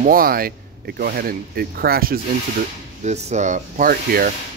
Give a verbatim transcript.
Why it go ahead and it crashes into the, this uh, part here,